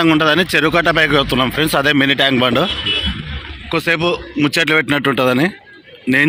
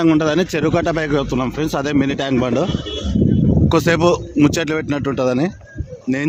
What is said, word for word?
ఉంటుందని చెరువు కట్ట పైకి వెళ్తున్నాం ఫ్రెండ్స్. అదే మినీ ట్యాంక్ బండ్, కొద్దిసేపు ముచ్చట్లు పెట్టినట్టు ఉంటుందని. నేను